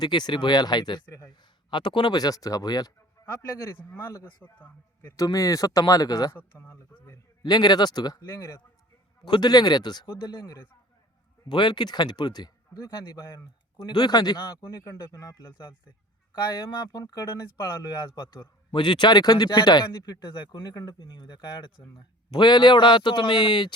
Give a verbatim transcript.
ते केसरी भुयाल हाय तर केसरी आहे. आता कोणापाशी असतो हा भुयाल? आपल्या घरीच मालक स्वतः घरी. तुम्ही स्वतः मालकच हा, हा? स्वतः मालकच घरी. लेंगऱ्यात असतो का? लेंगऱ्यात खुद्द लेंगऱ्यातच? खुद्द लेंगऱ्यात. भुयाल किती खांदी पळते? दुई खांदी बाहेर कुणी दुई खांदी हा कुणी कंड पण आपल्याला चालतंय. कायम आपण कडनच पळालोय आज पातूर. म्हणजे चारी खांदी फिट आहे? खांदी फिटच आहे, कुणी कंड पण येऊ द्या, काय अडचण नाही. भुयाल एवढा तर तुम्ही